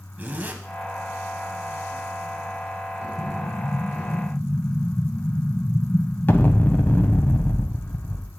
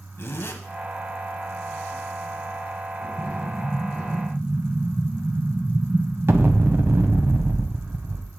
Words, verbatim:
(no speech)